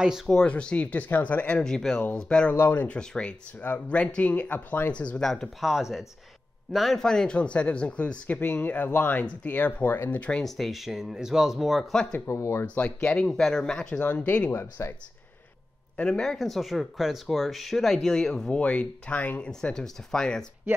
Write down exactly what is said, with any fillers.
High scores receive discounts on energy bills, better loan interest rates, uh, renting appliances without deposits. Non-financial incentives include skipping uh, lines at the airport and the train station, as well as more eclectic rewards like getting better matches on dating websites. An American social credit score should ideally avoid tying incentives to finance, yet